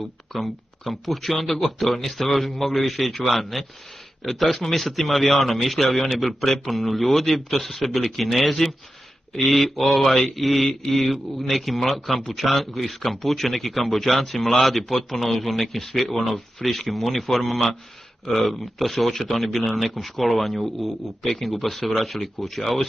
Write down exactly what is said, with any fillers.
kampuću, onda gotovo, niste mogli više ići van, ne? Tako smo mi sa tim avionom išli, avion je bil prepun ljudi, to su sve bili Kinezi, i ovaj i i neki kampučan iz Kampuče, neki Kambodžanci mladi potpuno u nekim sve, ono friškim uniformama, e, to se očito oni bili na nekom školovanju u, u Pekingu pa su se vraćali kući. A